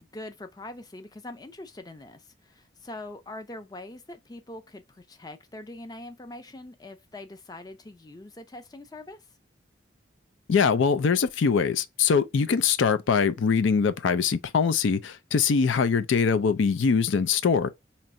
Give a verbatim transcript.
good for privacy because I'm interested in this. So, are there ways that people could protect their D N A information if they decided to use a testing service? Yeah, well, there's a few ways. So you can start by reading the privacy policy to see how your data will be used and stored.